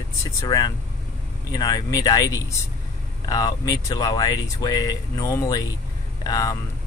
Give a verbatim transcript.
It sits around, you know, mid eighties, uh, mid to low eighties, where normally um,